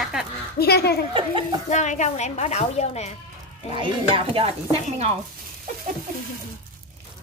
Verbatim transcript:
Ngon hay không là em bỏ đậu vô nè. Vậy nào phải cho chị sắc mới ngon.